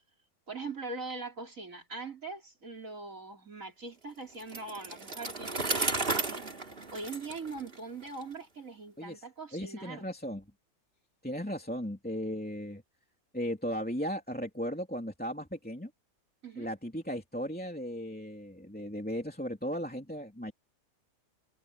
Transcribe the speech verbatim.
Por ejemplo, lo de la cocina. Antes los machistas decían, no, la mujer tiene que ir a la cocina. Hoy en día hay un montón de hombres que les Oye, encanta s- oye, sí tienes cocinar. razón. Tienes razón. Eh, eh, todavía recuerdo cuando estaba más pequeño, Ujú. la típica historia de, de, de ver sobre todo a la gente